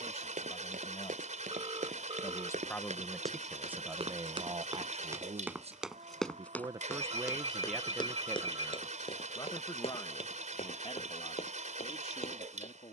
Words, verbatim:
cautious about anything else, though he was probably meticulous about obeying all actual rules. Before the first waves of the epidemic hit America, Rutherford Ryan, an Oedipologue, made sure that medical